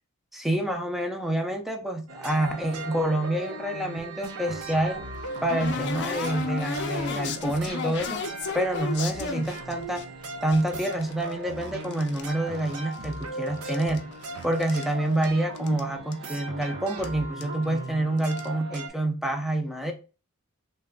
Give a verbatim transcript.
Sí, más o menos. Obviamente, pues ah, en Colombia hay un reglamento especial para el tema de, de, la- de galpones y todo eso, pero no necesitas tanta, tanta tierra. Eso también depende como el número de gallinas que tú quieras tener, porque así también varía cómo vas a construir el galpón, porque incluso tú puedes tener un galpón hecho en paja y madera.